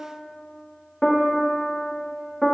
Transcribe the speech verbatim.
(no speech)